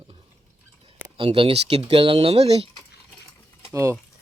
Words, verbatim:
Hanggang skid ka lang naman eh. Oh.